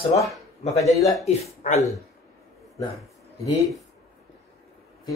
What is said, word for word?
kasrah, maka jadilah if'al. Nah, jadi